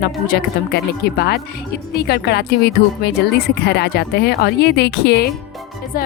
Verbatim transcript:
अपना पूजा ख़त्म करने के बाद इतनी कड़कड़ाती हुई धूप में जल्दी से घर आ जाते हैं। और ये देखिए